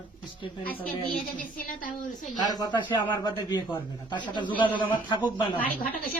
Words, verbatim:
তার কথা সে আমার বাদে বিয়ে করবে না, তার সাথে যোগাযোগ আমার থাকুক বা না।